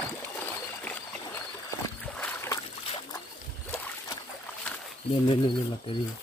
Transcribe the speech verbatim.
lên lên lên là cái gì